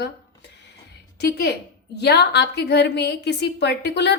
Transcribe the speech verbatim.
ठीक है, या आपके घर में किसी पर्टिकुलर